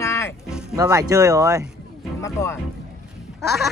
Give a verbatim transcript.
Nó phải chơi rồi. Mắt to à?